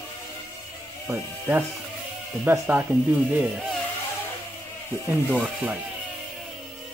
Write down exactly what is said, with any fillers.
But that's the best I can do there with indoor flight.